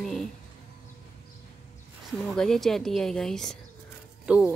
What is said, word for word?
nih. Semoga aja jadi ya guys. Tuh.